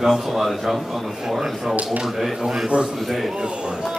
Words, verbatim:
Dumps a lot of junk on the floor, and so over, day, over the course of the day it gets worse.